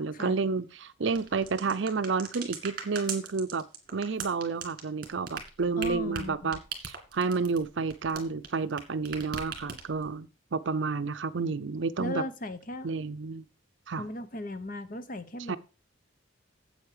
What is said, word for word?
แล้วก็เร่งเร่งไปกระทะให้มันร้อนขึ้นอีกนิดนึงคือแบบไม่ให้เบาแล้วค่ะตอนนี้ก็แบบเริ่มเร่งมาแบบว่าให้มันอยู่ไฟกลางหรือไฟแบบอันนี้แล้วอะค่ะ ก็พอประมาณนะคะคุณหญิงไม่ต้อแล้งวแบเราบใส่แค่แรงมากค่ะเราไม่ต้องไฟแรงมากเราใส่แค่แบใช่บ